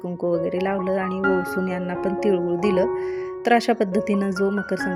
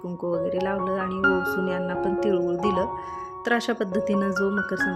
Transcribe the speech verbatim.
कुंकू वगैरे लावलं आणि ओसून यांना पण तिळगुळ दिलं. तर अशा पद्धतीनं जो मकर